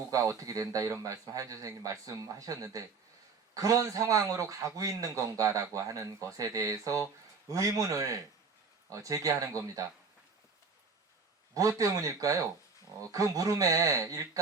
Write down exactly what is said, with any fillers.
가 어떻게 된다 이런 말씀 하윤재 선생님 말씀하셨는데 그런 상황으로 가고 있는 건가라고 하는 것에 대해서 의문을 어, 제기하는 겁니다. 무엇 때문일까요? 어, 그 물음에 일단